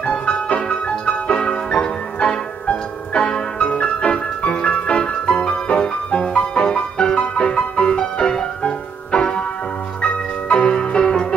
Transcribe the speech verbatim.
(no speech)